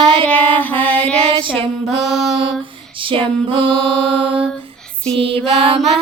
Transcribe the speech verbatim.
Har Har Shambho Shambho Shiva